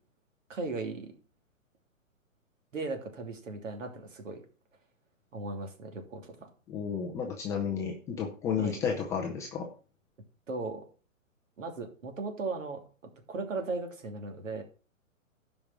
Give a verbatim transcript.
海外でなんか旅してみたいなってのはすごい思いますね、旅行とか。おー、なんかちなみに、どこに行きはい。たいとかあるんですか？えっと、まず、もともとあの、これから大学生になるので、